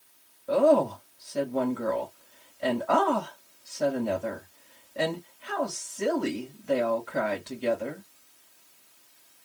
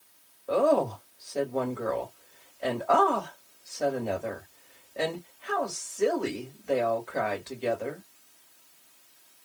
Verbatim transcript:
"Oh," said one girl, and "Ah," said another, and "How silly," they all cried together.